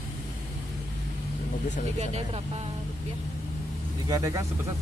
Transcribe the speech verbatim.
Tiga D berapa rupiah? Tiga D kan sebesar